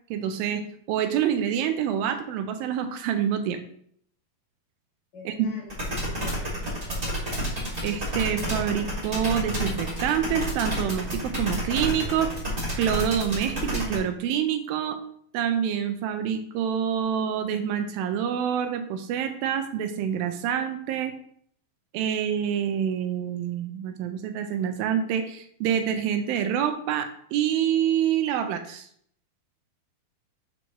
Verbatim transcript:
que entonces o echo los ingredientes o bato, pero no puedo hacer las dos cosas al mismo tiempo. Este fabricó desinfectantes, tanto domésticos como clínicos, cloro doméstico y cloro clínico. También fabricó desmanchador de posetas, desengrasante, eh, desmanchador de posetas, desengrasante, detergente de ropa y lavaplatos.